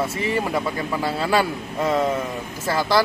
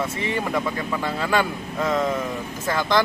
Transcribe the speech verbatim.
Masih mendapatkan penanganan eh, kesehatan